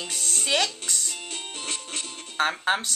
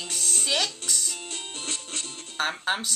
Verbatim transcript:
six. I'm I'm